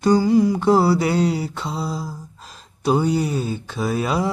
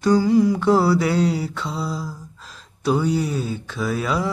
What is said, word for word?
तुमको देखा तो ये ख्याल